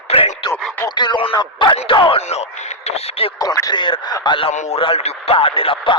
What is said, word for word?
plainte pour que l'on abandonne tout ce qui est contraire à la morale du pas de la part